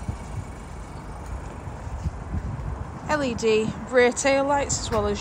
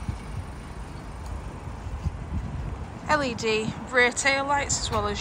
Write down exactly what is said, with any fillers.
L E D rear tail lights as well as